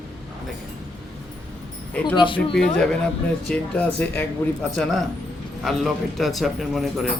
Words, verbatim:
দেখেন এটা আপনি পেয়ে যাবেন, আপনার চেনটা আছে এক ভরি পাঁচা না, আর লকেটটা আছে আপনার মনে করেন